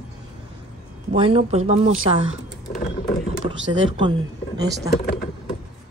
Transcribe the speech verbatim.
Bueno, pues vamos a, a proceder con esta